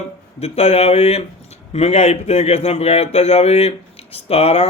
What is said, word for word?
ਦਿੱਤਾ ਜਾਵੇ। ਮਹਿੰਗਾਈ ਭਤੇ ਕਿਸ ਤਰ੍ਹਾਂ ਬਕਾਇਆ ਦਿੱਤਾ ਜਾਵੇ। ਸਤਾਰਾਂ